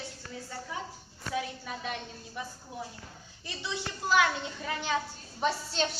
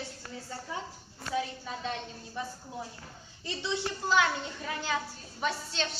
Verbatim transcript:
торжественный закат царит на дальнем небосклоне, и духи пламени хранят воссевшие